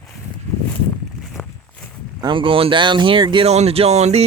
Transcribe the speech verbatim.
I'm going down here, get on the John Deere.